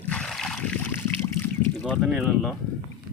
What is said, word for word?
గోదావరి నీళ్ళల్లో